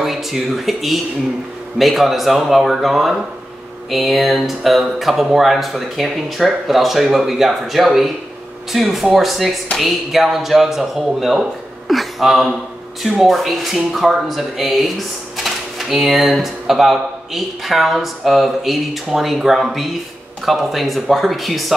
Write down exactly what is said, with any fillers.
to eat and make on his own while we're gone, and a couple more items for the camping trip, but I'll show you what we got for Joey. Two, four, six, eight gallon jugs of whole milk, um, two more eighteen cartons of eggs, and about eight pounds of eighty twenty ground beef, a couple things of barbecue sauce.